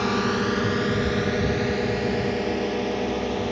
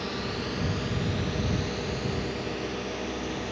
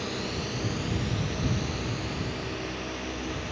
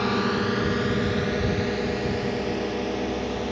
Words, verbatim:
(no speech)